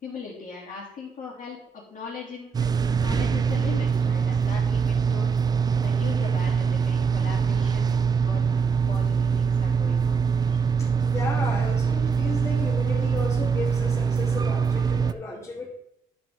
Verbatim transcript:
humility and asking for help, acknowledging acknowledges the limit, and as that limit grows, reduce the barrier between collaboration or all the things are going on. Yeah, I also feels like humility also gives a success a longevi- longevity